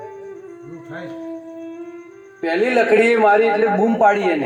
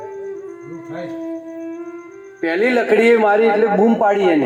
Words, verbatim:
પહેલી લકડીએ મારી એટલે બૂમ પાડી એને.